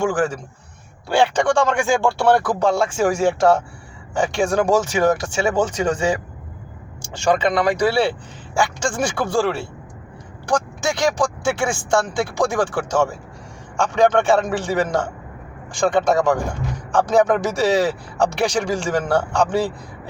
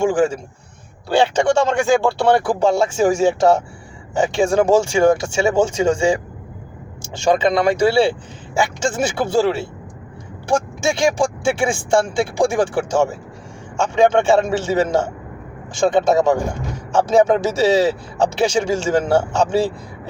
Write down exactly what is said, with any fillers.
ভুল করে দিব। তো একটা কথা আমার কাছে বর্তমানে খুব ভালো লাগছে, ওই যে একটা কে যেন বলছিল, একটা ছেলে বলছিল যে সরকার নামাইতে হইলে একটা জিনিস খুব জরুরি, প্রত্যেকে প্রত্যেকের স্থান থেকে প্রতিবাদ করতে হবে। আপনি আপনার কারেন্ট বিল দিবেন না, সরকার টাকা পাবে না। আপনি আপনার গ্যাসের বিল দিবেন না, আপনি